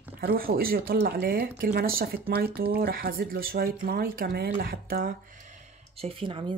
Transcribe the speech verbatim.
هروح واجي وطلع عليه. كل ما نشفت ميته رح ازيد له شويه مي كمان لحتى شايفين عم